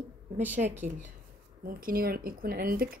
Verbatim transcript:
مشاكل ممكن يكون عندك